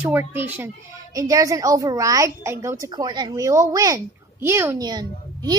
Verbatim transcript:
to workstation, and there's an override, and go to court and we will win. Union.